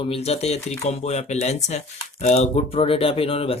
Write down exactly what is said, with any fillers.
मिल जाते हैं। Three combo यहाँ पे लेंस है, गुड प्रोडक्ट यहाँ पे इन्होंने